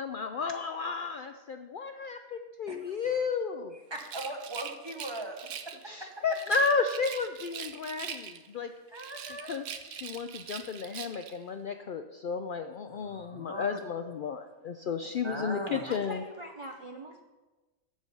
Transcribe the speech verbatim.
wah, wah, wah. I said, what happened to you? What woke you up? No, she was being bratty. Like, because she wanted to jump in the hammock and my neck hurt. So I'm like, mm-mm, my asthma's on. And so she was in the kitchen.